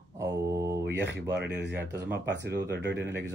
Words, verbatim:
او یخي بار ډیر زیات زما پاسې دوه ډډې نه لګي